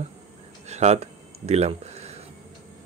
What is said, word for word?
স্বাদ দিলাম।